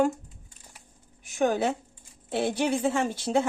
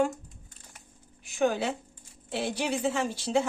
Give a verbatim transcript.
Şöyle e, cevizi hem içinde hem